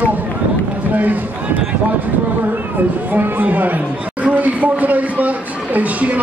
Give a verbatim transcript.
Today's match forever is right behind. Three for today's match is Shane